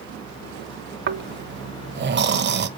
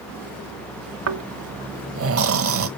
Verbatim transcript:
(no speech)